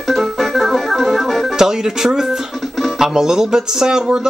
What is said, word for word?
Tell you the truth, I'm a little bit sad we're done.